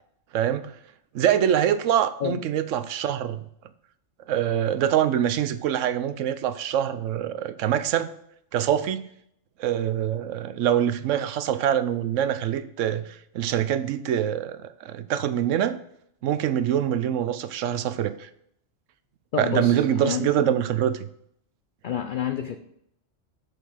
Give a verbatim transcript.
فاهم؟ زائد اللي هيطلع ممكن يطلع في الشهر، ده طبعا بالماشينز بكل حاجه، ممكن يطلع في الشهر كمكسب كصافي لو اللي في دماغي حصل فعلا، وان انا خليت الشركات دي تاخد مننا، ممكن مليون مليون ونص في الشهر صافي ربح. طب ده من بص غير دراسه انا جدوى، ده من خبرتي. انا انا عندي فكره.